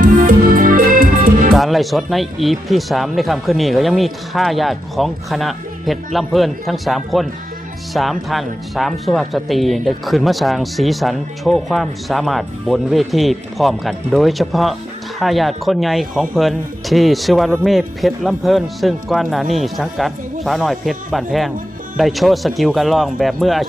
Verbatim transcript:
การไล่สดใน อี พี สามในค่ำคืนนี้ก็ยังมีท่ายาทของคณะเพชรลำเพลินทั้งสามคนสามท่านสามสุภาพสตรีได้ขึ้นมาสร้างสีสันโชว์ความสามารถบนเวทีพร้อมกันโดยเฉพาะท่ายาทคนใหญ่ของเพลินที่ชื่อว่ารถเมล์เพชรลำเพลินซึ่งก่อนหน้านี้สังกัดสาวน้อยเพชรบ้านแพงได้โชว์สกิลการร้องแบบมืออา